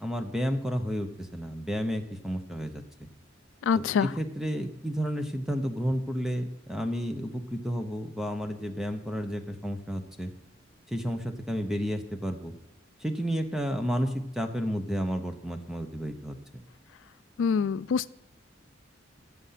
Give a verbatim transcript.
আমার ব্যায়াম করা হয়ে উঠতেছে না। ব্যায়ামে একটি সমস্যা হয়ে যাচ্ছে। তো আচ্ছা। এক্ষেত্রে কি ধরনের সিদ্ধান্ত গ্রহণ করলে আমি উপকৃত হব বা আমার যে ব্যায়াম করার যে একটা সমস্যা হচ্ছে, সেই সমস্যা থেকে আমি বেরিয়ে আসতে পারবো? সেটি নিয়ে একটা মানসিক চাপের মধ্যে আমার বর্তমান সময় অতিবাহিত হচ্ছে। হুম, বুঝ